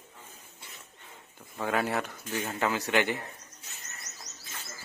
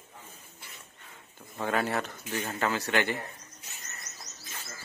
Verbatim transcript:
तो मगरानी और दुई घंटा में सिराजे